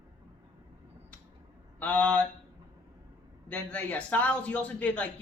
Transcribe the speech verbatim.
Uh, then the yeah, Styles, he also did like